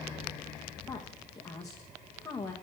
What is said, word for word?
But he asked, how